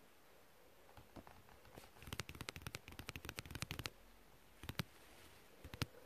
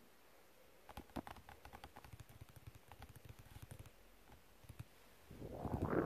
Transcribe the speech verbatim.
(no speech)